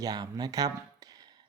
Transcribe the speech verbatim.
ยามนะครับ